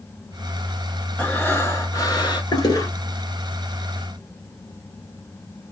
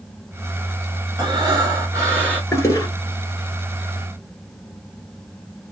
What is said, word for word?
(no speech)